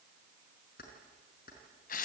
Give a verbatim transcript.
(no speech)